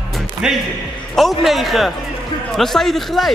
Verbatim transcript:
negen. Ook negen. Dan sta je er gelijk.